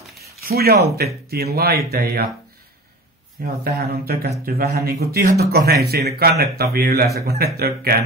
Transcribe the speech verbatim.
sujautettiin laite ja joo, tähän on tökätty vähän niin kuin tietokoneisiin kannettavia yleensä, kun ne tökkää.